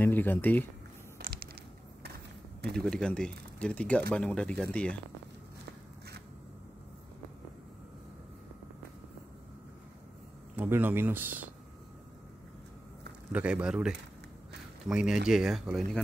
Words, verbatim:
Ini diganti, ini juga diganti. Jadi tiga ban yang udah diganti ya. Mobil no minus, udah kayak baru deh. Cuma ini aja ya, kalau ini kan